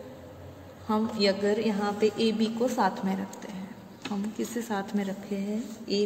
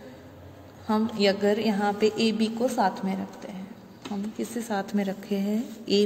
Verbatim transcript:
हम अगर यहाँ पे ए बी को साथ में रखते हैं, हम किसे साथ में रखे हैं, ए